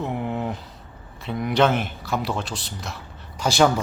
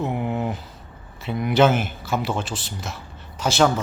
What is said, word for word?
어, 굉장히 감도가 좋습니다. 다시 한번